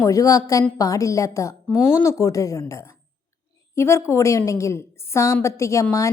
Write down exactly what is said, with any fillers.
ഒഴിവാക്കാൻ പാടില്ലാത്ത മൂന്ന് കൂട്ടരുണ്ട്. ഇവർ കൂടെയുണ്ടെങ്കിൽ സാമ്പത്തിക മാന